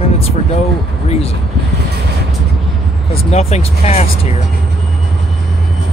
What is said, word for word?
And it's for no reason, because nothing's passed here.